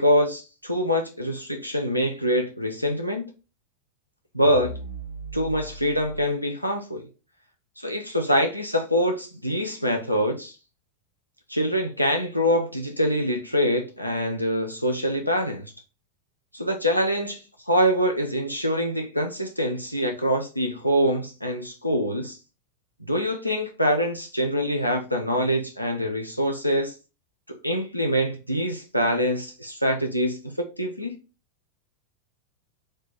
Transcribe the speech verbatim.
because too much restriction may create resentment, but too much freedom can be harmful. So, if society supports these methods, children can grow up digitally literate and uh, socially balanced. So, the challenge, however, is ensuring the consistency across the homes and schools. Do you think parents generally have the knowledge and the resources to implement these balanced strategies effectively?